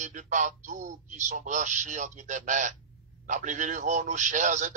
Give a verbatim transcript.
de partout qui sont branchés entre tes mains. Nous levons nous, chers